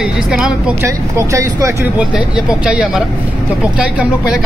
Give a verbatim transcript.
जिसका नाम है पोकचाई। पोकचाई इसको एक्चुअली बोलते हैं, ये पोकचाई है हमारा। तो पोकचाई का हम लोग पहले